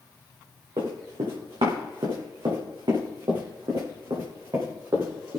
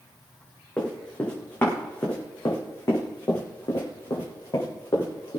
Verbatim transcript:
(no speech)